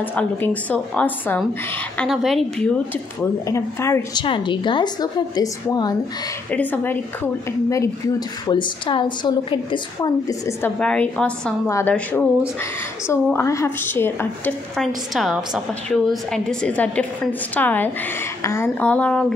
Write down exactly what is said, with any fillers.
are looking so awesome and are very beautiful and are very trendy. Guys, look at this one. It is a very cool and very beautiful style. So look at this one. This is the very awesome leather shoes. So I have shared a different styles of a shoes, and this is a different style, and all are